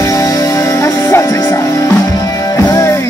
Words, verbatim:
That's the Sunday side. Hey.